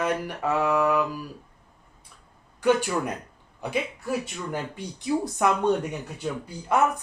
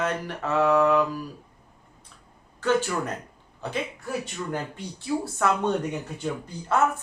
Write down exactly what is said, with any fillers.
um, kecurunan. Okey, kecurunan P Q sama dengan kecurunan P R